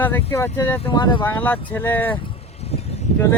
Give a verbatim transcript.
দেখতে পাচ্ছ যে তোমাদের বাংলার ছেলে চলে